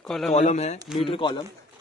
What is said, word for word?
column है, metre column